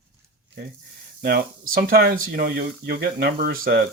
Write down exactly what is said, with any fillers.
Okay. Now, sometimes, you know, you'll, you'll get numbers that